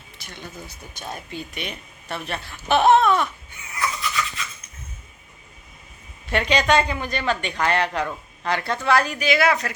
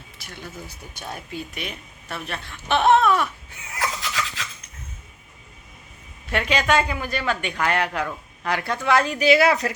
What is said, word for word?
चलो दोस्तों चाय पीते तब जा। आ! फिर कहता है कि मुझे मत दिखाया करो, हरकत वाली देगा फिर